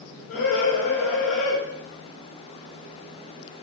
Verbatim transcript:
(no speech)